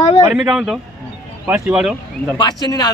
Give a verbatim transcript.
बरं मी काय म्हणतो पाचशे वाढव पाचशे